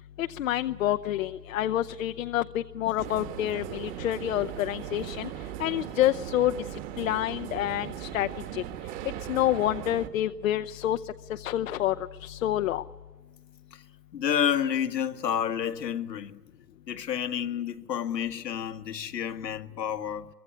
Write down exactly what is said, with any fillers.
It's mind boggling. I was reading a bit more about their military organization, and it's just so disciplined and strategic. It's no wonder they were so successful for so long. The legions are legendary. The training, the formation, the sheer manpower.